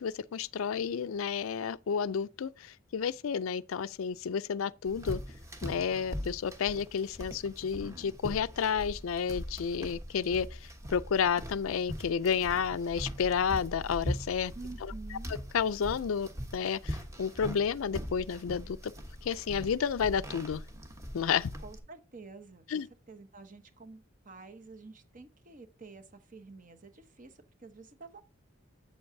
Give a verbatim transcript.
você constrói, né, o adulto que vai ser, né. Então, assim, se você dá tudo, né, a pessoa perde aquele senso de de correr atrás, né, de querer procurar também, querer ganhar, né, esperar da a hora certa. Então Uhum. acaba causando, né, um problema depois na vida adulta, porque, assim, a vida não vai dar tudo, né. Com certeza, com certeza. Então a gente como pais, a gente tem que ter essa firmeza. É difícil, porque às vezes dá von